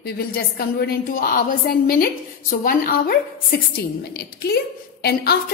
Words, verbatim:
We will just convert into hours and minute. So one hour, sixteen minutes. Clear? And after